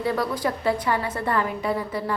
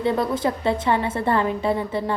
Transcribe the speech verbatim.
ते बघू शकता छान असं दहा मिनिटानंतर